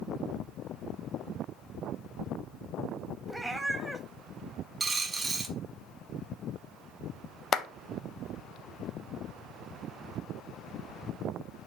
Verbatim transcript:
(no speech)